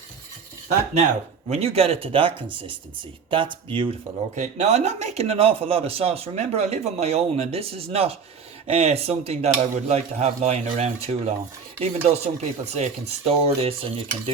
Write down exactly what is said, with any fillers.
That now, when you get it to that consistency, that's beautiful, okay? Now, I'm not making an awful lot of sauce. Remember, I live on my own, and this is not uh, something that I would like to have lying around too long. Even though some people say you can store this and you can do